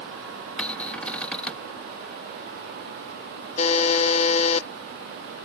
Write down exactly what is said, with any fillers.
(no speech)